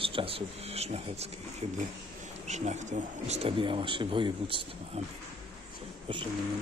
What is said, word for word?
z czasów szlacheckich, kiedy szlachta ustawiała się województwami.